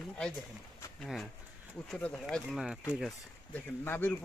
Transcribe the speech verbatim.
এই দেখেন, হ্যাঁ উচ্চটা দেখেন, না ঠিক আছে দেখেন নাভির